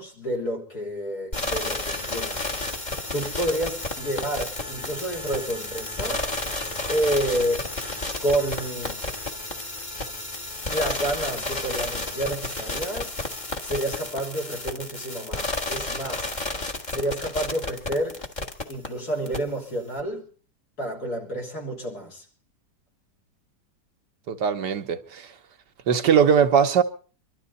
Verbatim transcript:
de lo que, de lo que tú podrías llegar, incluso dentro de tu empresa, eh, con las ganas super ya necesarias, serías capaz de ofrecer muchísimo más. Es más, serías capaz de ofrecer incluso a nivel emocional para con la empresa mucho más. Totalmente. Es que lo que me pasa